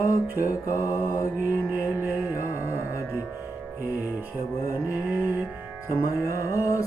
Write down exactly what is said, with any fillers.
ರಕ್ಷಕಾಗಿ ನೆಲೆಯಾದಿ ಕೇಶವನೇ ಸಮಯ